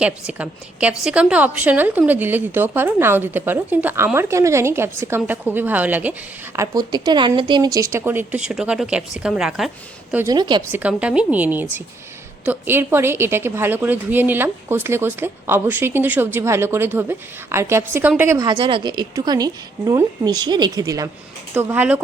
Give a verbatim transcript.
Capsicum. ক্যাপসিকামটা optional, তোমরা দিলে দিতেও পারো, নাও দিতে পারো, কিন্তু আমার কেন জানি ক্যাপসিকামটা খুবই ভালো লাগে। আর প্রত্যেকটা রান্নাতে আমি চেষ্টা করি একটু ছোটোখাটো ক্যাপসিকাম রাখার, তো ওই জন্য ক্যাপসিকামটা আমি নিয়ে নিয়েছি। তো এরপরে এটাকে ভালো করে ধুয়ে নিলাম কষলে কষলে। অবশ্যই কিন্তু সবজি ভালো করে ধোবে। আর ক্যাপসিকামটাকে ভাজার আগে একটুখানি নুন মিশিয়ে রেখে দিলাম। তো ভালো